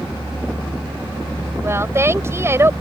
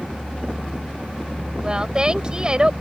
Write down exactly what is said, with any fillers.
Well, thank you. I don't